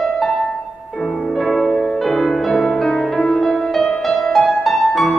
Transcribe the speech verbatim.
(no speech)